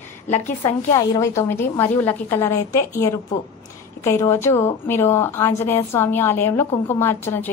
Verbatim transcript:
Lucky సంఖ్య ఇరవై తొమ్మిది మరియు లక్కీ కలర్ అయితే ఎరుపు. ఇక ఈరోజు మీరు ఆంజనేయ స్వామి ఆలయంలో కుంకుమార్చన